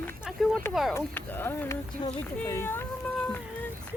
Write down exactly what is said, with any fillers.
আর কি করতে পারো? ছবিতে পারি।